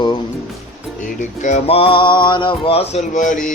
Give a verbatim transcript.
இடுக்கமான வாசல் வழி